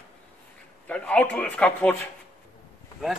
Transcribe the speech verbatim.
Dein Auto ist kaputt. Was?